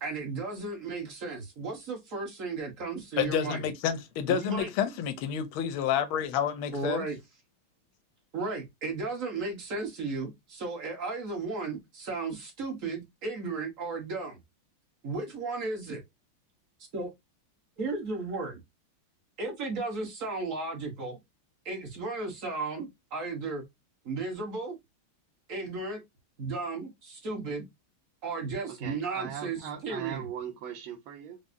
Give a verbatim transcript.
and it doesn't make sense, what's the first thing that comes to it your mind? It doesn't make sense. It doesn't make sense to me. Can you please elaborate how it makes right. sense? Right. It doesn't make sense to you. So either one sounds stupid, ignorant, or dumb. Which one is it? So here's the word. If it doesn't sound logical, it's going to sound either miserable, ignorant, dumb, stupid, or just okay, nonsense. I have, I, I have one question for you.